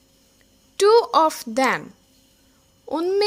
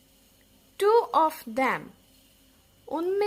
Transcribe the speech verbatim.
Two of them. उनमें